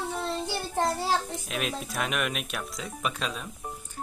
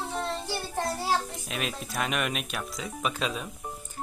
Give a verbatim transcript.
Az önce bir tane yapmıştım. Evet, bir tane örnek yaptık. Bakalım.